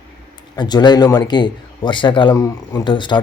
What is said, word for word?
జూలైలో మనకి వర్షాకాలం ఉంటూ స్టార్ట్